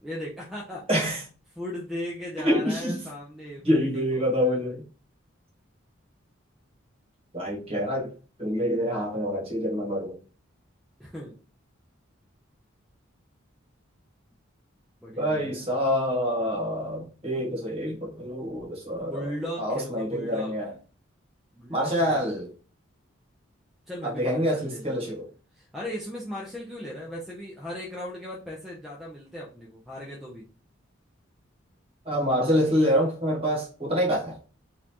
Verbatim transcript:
ये देख फूड दे के जा रहा है सामने। यही नहीं पता मुझे भाई कह रहा तुम ये इधर हाथ में होना चाहिए जब मैं मरूं। भाई साहब एक से एक पकड़ो दस हाउस में करेंगे मार्शल। चल अब देखेंगे असली स्किल को। अरे इसमें मार्शल क्यों ले रहा है? वैसे भी हर एक राउंड के बाद पैसे ज्यादा मिलते हैं अपने को, हार गए तो भी। हां मार्शल इसलिए ले रहा हूं क्योंकि मेरे पास उतना ही पैसा है।